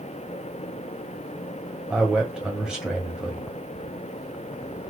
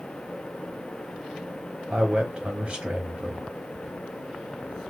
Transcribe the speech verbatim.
I wept unrestrainedly.